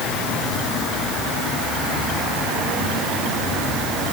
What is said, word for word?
(no speech)